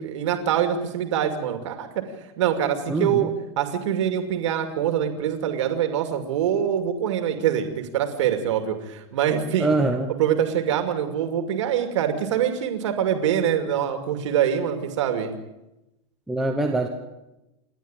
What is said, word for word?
em Natal e nas proximidades, mano. Caraca. Não, cara, assim que eu, assim que o dinheirinho pingar na conta da empresa, tá ligado? Vai, nossa, vou, vou correndo aí. Quer dizer, tem que esperar as férias, é óbvio. Mas, enfim, uhum. aproveitar chegar, mano, eu vou, vou pingar aí, cara. Quem sabe a gente não sai pra beber, né? Dar uma curtida aí, mano, quem sabe? Não é verdade.